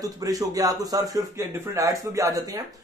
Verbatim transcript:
Toothbrush हो गया, आपको सर्फ शर्फ के डिफरेंट एड्स में भी आ जाते हैं।